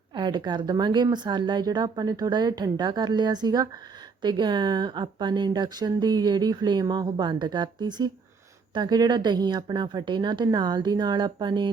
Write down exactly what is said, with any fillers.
Add ਕਰ ਦੇਵਾਂਗੇ। ਮਸਾਲਾ ਜਿਹੜਾ ਆਪਾਂ ਨੇ ਥੋੜ੍ਹਾ ਜਿਹਾ ਠੰਡਾ ਕਰ ਲਿਆ ਸੀਗਾ ਅਤੇ ਆਪਾਂ ਨੇ ਇੰਡਕਸ਼ਨ ਦੀ ਜਿਹੜੀ ਫਲੇਮ ਆ ਉਹ ਬੰਦ ਕਰਤੀ ਸੀ ਤਾਂ ਕਿ ਜਿਹੜਾ ਦਹੀਂ ਆਪਣਾ ਫਟੇ ਨਾ। ਅਤੇ ਨਾਲ ਦੀ ਨਾਲ ਆਪਾਂ ਨੇ